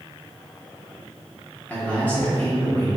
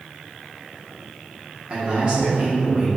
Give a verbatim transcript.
At last they're eating away.